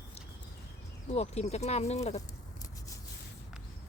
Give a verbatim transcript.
ลวกทิมจากน้ำนึงแล้วก็